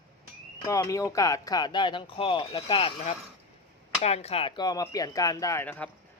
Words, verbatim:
ก็มีโอกาสขาดได้ทั้งข้อและก้านนะครับก้านขาดก็มาเปลี่ยนก้านได้นะครับ